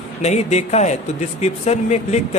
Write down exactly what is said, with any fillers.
नहीं देखा है तो डिस्क्रिप्शन में क्लिक